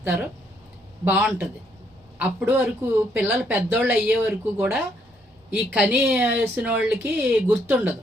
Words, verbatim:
ఇస్తారో బాగుంటుంది. అప్పుడు వరకు పిల్లలు పెద్దోళ్ళు అయ్యే వరకు కూడా ఈ కనీ వేసిన వాళ్ళకి గుర్తుండదు.